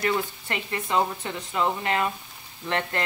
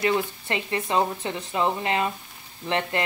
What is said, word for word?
do is take this over to the stove now. Let that